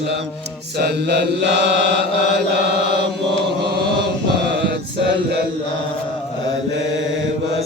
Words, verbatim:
সাল্লাল্লাহু আলা মুহাম্মদ সাল্লাল্লাহু আলাইহি